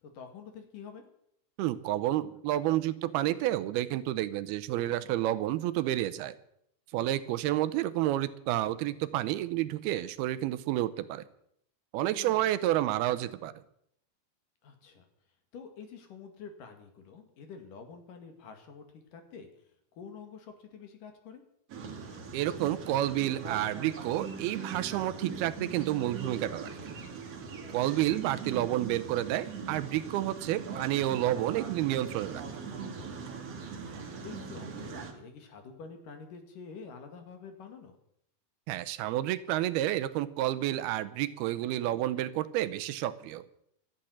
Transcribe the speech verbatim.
তো তখন ওদের কি হবে? হুম, কবন লবণযুক্ত পানিতে ওদের কিন্তু দেখবেন যে শরীরে আসলে লবণ দ্রুত বেরিয়ে যায়। ফলে কোষের মধ্যে এরকম অরিত- আহ, অতিরিক্ত পানি এগুলি ঢুকে শরীর কিন্তু ফুলে উঠতে পারে। অনেক সময় এতে ওরা মারাও যেতে পারে। আচ্ছা। তো এই যে সমুদ্রের প্রাণীগুলো, এদের লবণ পানির ভারসাম্য ঠিক রাখতে কোন অঙ্গ সবচেয়ে বেশি কাজ করে? এরকম কলবিল আর বৃক্ক এই ভারসাম্য ঠিক রাখতে কিন্তু মূল ভূমিকাটা রাখে। কলবিল বাড়তি লবণ বের করে দেয়, আর বৃক্ক হচ্ছে পানি ও লবণ এগুলি নিয়ন্ত্রণে রাখে। এই লবণ এটা কি স্বাদু পানির প্রাণীদের চেয়ে আলাদাভাবে বানানো? হ্যাঁ, সামুদ্রিক প্রাণীদের এরকম কলবিল আর বৃক্ক এগুলি লবণ বের করতে বেশি সক্রিয়।